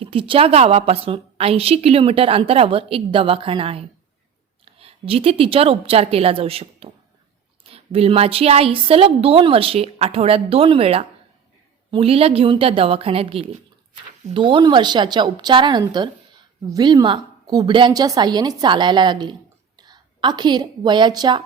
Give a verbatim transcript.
की तिच्या गावापासून ऐंशी किलोमीटर अंतरावर एक दवाखाना आहे जिथे तिच्यावर उपचार केला जाऊ शकतो. विल्माची आई सलग दोन वर्षे आठवड्यात दोन वेळा मुलीला घेऊन त्या दवाखान्यात गेली. दोन वर्षाच्या उपचारानंतर विल्मा कुबड्यांच्या साह्याने चालायला लागली. अखेर वयाच्या